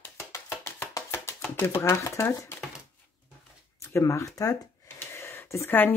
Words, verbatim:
gebracht hat, gemacht hat. Das kann